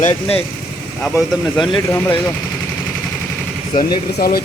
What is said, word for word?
light નહીં આ બધું તમને જનરેટર સંભળાય તો જનરેટર ચાલુ